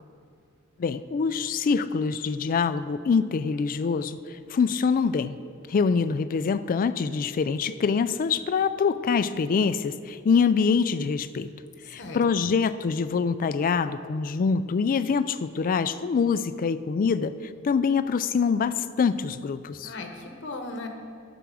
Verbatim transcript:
Bem, os círculos de diálogo interreligioso funcionam bem, reunindo representantes de diferentes crenças para trocar experiências em ambiente de respeito. Certo. Projetos de voluntariado conjunto e eventos culturais com música e comida também aproximam bastante os grupos. Ai, que bom, né?